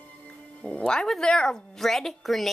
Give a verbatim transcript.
Why was there a red grenade?